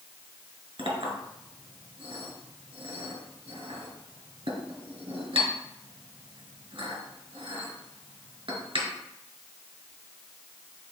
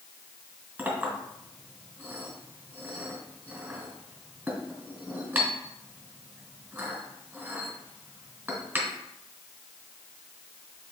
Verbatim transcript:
(no speech)